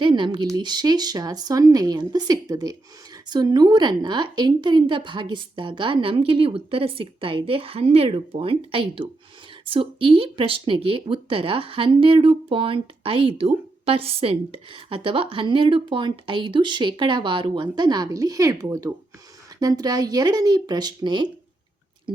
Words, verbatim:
ಮತ್ತು ನಮಗಿಲ್ಲಿ ಶೇಷ ಸೊನ್ನೆ ಅಂತ ಸಿಗ್ತದೆ. ಸೊ ನೂರನ್ನು ಎಂಟರಿಂದ ಭಾಗಿಸಿದಾಗ ನಮಗಿಲ್ಲಿ ಉತ್ತರ ಸಿಗ್ತಾ ಇದೆ ಹನ್ನೆರಡು ಪಾಯಿಂಟ್ ಐದು. ಸೊ ಈ ಪ್ರಶ್ನೆಗೆ ಉತ್ತರ ಹನ್ನೆರಡು ಪಾಯಿಂಟ್ ಐದು ಪರ್ಸೆಂಟ್ ಅಥವಾ ಹನ್ನೆರಡು ಪಾಯಿಂಟ್ ಐದು ಶೇಕಡಾವಾರು ಅಂತ ನಾವಿಲ್ಲಿ ಹೇಳ್ಬೋದು. ನಂತರ ಎರಡನೇ ಪ್ರಶ್ನೆ,